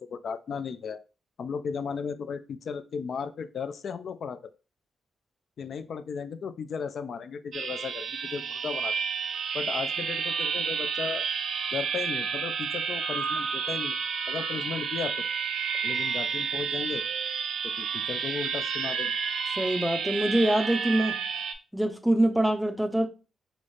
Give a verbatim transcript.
बच्चों को डांटना नहीं है। हम लोग के ज़माने में तो भाई टीचर के मार के डर से हम लोग पढ़ा करते, कि नहीं पढ़ के जाएंगे तो टीचर ऐसा मारेंगे, टीचर वैसा करेंगे, टीचर मुर्गा बना देंगे। बट आज के डेट को देखते हैं तो बच्चा डरता ही नहीं, मतलब टीचर को पनिशमेंट देता ही नहीं। अगर पनिशमेंट दिया तो अगले दिन गार्जियन पहुंच जाएंगे तो फिर टीचर को भी उल्टा सुना देंगे। सही बात है। मुझे याद है कि मैं जब स्कूल में पढ़ा करता था